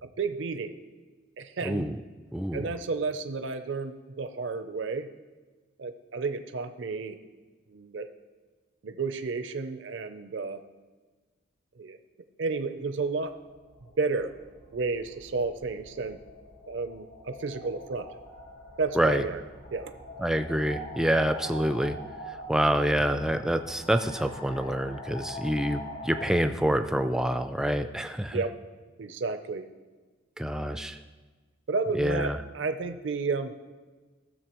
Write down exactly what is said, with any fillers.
a big beating. And, ooh, ooh. and that's a lesson that I learned the hard way. I think it taught me that negotiation and uh, anyway, there's a lot better ways to solve things than um, a physical affront. That's right. Yeah, I agree. Yeah, absolutely. Wow. Yeah, that, that's that's a tough one to learn because you you're paying for it for a while, right? Yep, exactly. Gosh. But other than Yeah. that, I think the um,